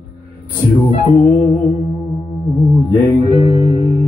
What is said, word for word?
照孤影。